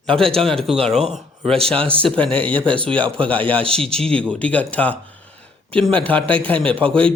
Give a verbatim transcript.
နောက်ထပ်အကြောင်းအရာတစ်ခုကတော့ရုရှားစစ်ဖက်နဲ့အရက်ဖက်အစိုးရအဖွဲ့ကအရာရှိကြီးတွေကိုအဓိကထားပြစ်မှတ်ထားတိုက်ခိုက်မဲ့ဖောက်ခွဲ